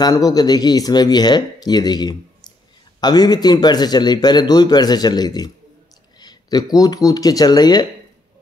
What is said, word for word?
स्थानकों के देखिए इसमें भी है, ये देखिए अभी भी तीन पैर से चल रही, पहले दो ही पैर से चल रही थी, तो कूद कूद के चल रही है